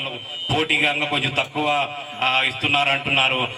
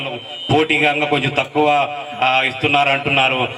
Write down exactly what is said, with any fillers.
పోటీగా కొంచెం తక్కువ ఇస్తున్నారు అంటున్నారు.